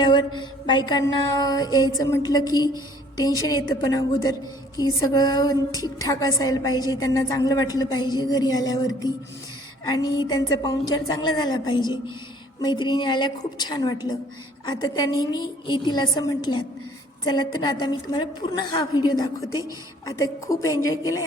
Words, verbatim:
त्यावर बायकांना यायचं म्हटलं की टेन्शन येतं पण अगोदर की सगळं ठीकठाक असायला पाहिजे, त्यांना चांगलं वाटलं पाहिजे घरी आल्यावरती आणि त्यांचा पाहुणचार चांगला झाला पाहिजे. मैत्रिणी आल्या खूप छान वाटलं. आता त्या नेहमी येतील असं म्हटल्यात. चला तर आता मी तुम्हाला पूर्ण हा व्हिडिओ दाखवते. आता खूप एन्जॉय केलं.